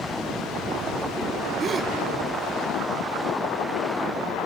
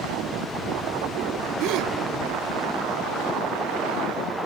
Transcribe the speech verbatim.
(no speech)